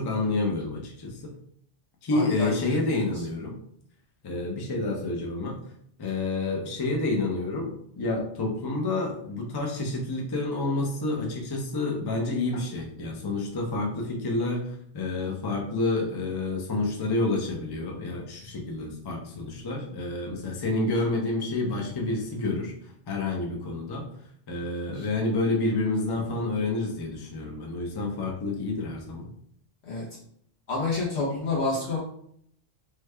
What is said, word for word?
anlayamıyorum açıkçası. Ki Abi e, bence şeye de inanıyorum. E, bir şey daha söyleyeceğim ama. E, şeye de inanıyorum. Ya toplumda bu tarz çeşitliliklerin olması açıkçası bence iyi bir şey. Ya sonuçta farklı fikirler e, farklı e, sonuçlara yol açabiliyor. Ya şu şekilde farklı sonuçlar. E, mesela senin görmediğin bir şeyi başka birisi görür herhangi bir konuda. E, Ve hani böyle birbirimizden falan öğreniriz diye düşünüyorum ben. O yüzden farklılık iyidir her zaman. evet. Ama işte toplumda baskı